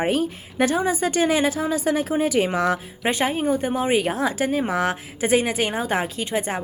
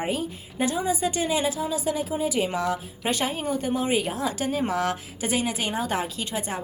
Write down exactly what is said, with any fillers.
၂၀၂၁နဲ့၂၀၂၂ခုနှစ်တွေမှာရုရှားရင်ငုပ်သင်္ဘောတွေကတစ်နှစ်မှာတစ်ကြိမ်နှစ်ကြိမ်လောက်သာခီးထွက်ကြ